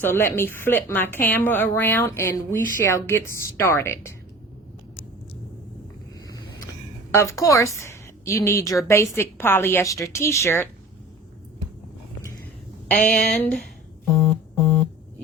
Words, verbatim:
So let me flip my camera around and we shall get started. Of course, you need your basic polyester t-shirt and